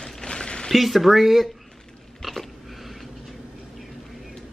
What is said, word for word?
Piece of bread.